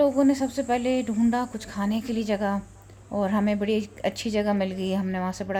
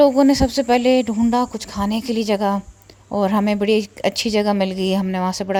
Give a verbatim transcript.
लोगों ने सबसे पहले ढूंढा कुछ खाने के लिए जगह, और हमें बड़ी अच्छी जगह मिल गई। हमने वहाँ से बड़ा